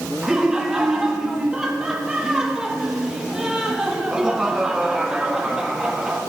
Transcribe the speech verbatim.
(no speech)